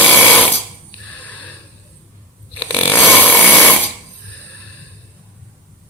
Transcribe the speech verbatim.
(no speech)